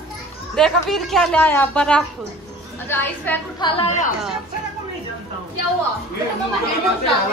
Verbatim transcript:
देखो वीर क्या ले आया, बर्फ। अच्छा आइस पैक उठा लाया। क्या हुआ?